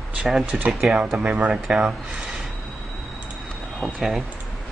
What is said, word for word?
chance to take care of the memory account. Okay.